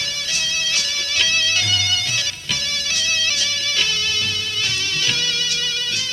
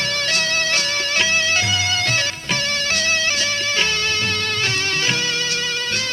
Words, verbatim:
(no speech)